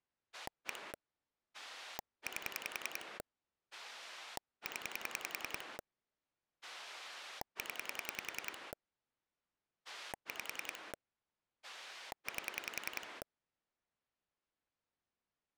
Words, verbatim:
(no speech)